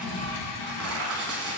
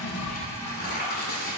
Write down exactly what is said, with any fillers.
(no speech)